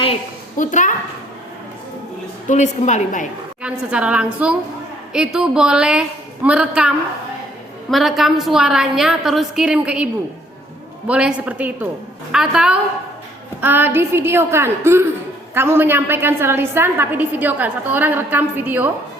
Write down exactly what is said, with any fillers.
Baik, Putra tulis kembali. Baik, kan secara langsung itu boleh merekam merekam suaranya terus kirim ke ibu, boleh seperti itu, atau uh, divideokan. Kamu menyampaikan secara lisan tapi divideokan, satu orang rekam video